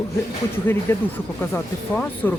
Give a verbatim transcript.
Хочу гелі для душу показати. Фа сорок